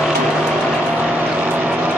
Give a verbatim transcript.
(no speech)